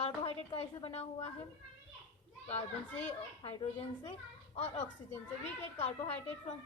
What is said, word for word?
Carbohydrate कैसे बना हुआ है? कार्बन से, हाइड्रोजन से और ऑक्सीजन से। We get carbohydrate from